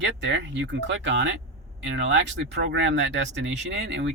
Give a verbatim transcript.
get there, you can click on it, and it'll actually program that destination in, and we